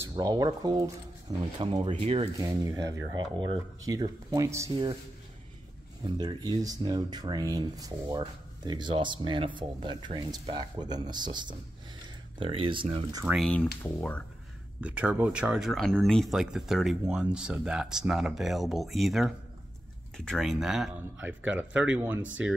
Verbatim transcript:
raw water cooled. When we come over here, again, you have your hot water heater points here, and there is no drain for the exhaust manifold that drains back within the system. There is no drain for the turbocharger underneath like the thirty-one, so that's not available either to drain that. Um, I've got a thirty-one series